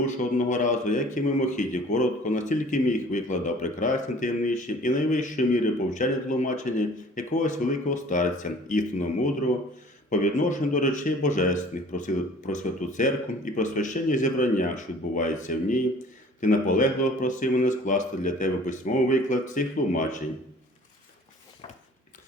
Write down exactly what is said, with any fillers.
що одного разу, як і мимохідь і коротко, настільки міг викладав прекрасні таємничі і найвищої міри повчання тлумачення якогось великого старця, істинно мудрого, по відношенню до речей божественних, про святу церкву і про священні зібрання, що відбуваються в ній. Ти наполегливо просив мене скласти для тебе письмовий виклад цих тлумачень.